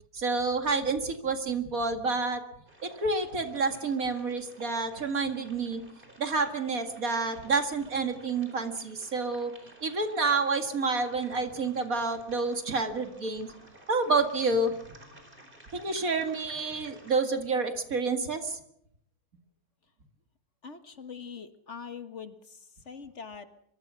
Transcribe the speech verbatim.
So hide and seek was simple, but it created lasting memories that reminded me the happiness that doesn't anything fancy. So even now I smile when I think about those childhood games. How about you? Can you share me those of your experiences? Actually, I would say that